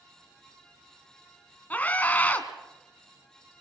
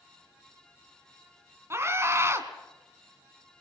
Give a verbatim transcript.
Ah!